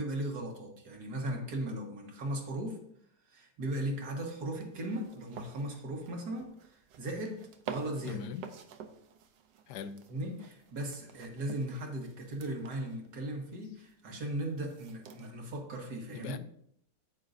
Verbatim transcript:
بيبقى ليه غلطات. يعني مثلا الكلمة لو من خمس حروف بيبقى ليك عدد حروف الكلمة اللي هم الخمس حروف مثلا زائد غلط زيادة. حلو. بس لازم نحدد الكاتيجوري المعين اللي بنتكلم فيه عشان نبدأ نفكر فيه. فاهم؟